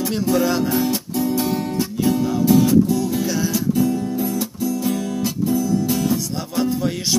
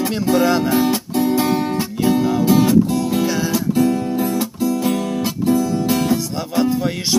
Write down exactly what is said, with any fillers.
мембрана, не на уже гулка. Слова твои